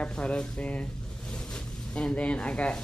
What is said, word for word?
products in. And then I got